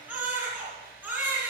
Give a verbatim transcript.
(no speech)